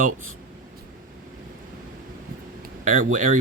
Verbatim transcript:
with every